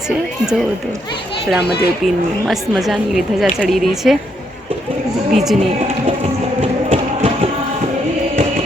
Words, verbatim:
છે જો તો રામદેવ પીરની મસ્ત મજાની ધજા ચડી રહી છે બીજની।